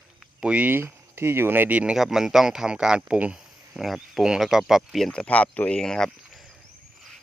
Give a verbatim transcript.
ปุ๋ยที่อยู่ในดินนะครับมันต้องทำการปรุงนะครับปรุงแล้วก็ปรับเปลี่ยนสภาพตัวเองนะครับ